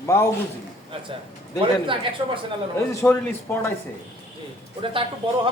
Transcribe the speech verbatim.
বাও বুঝি আচ্ছা দেখেন একশো পার্সেন্ট আল্লাহর এই যে শরীরে স্পট আছে ওটা তা একটু বড়